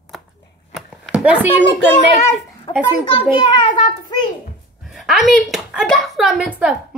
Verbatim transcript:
Let's see who can make. Let's see who can make. I mean, that's what I mixed up.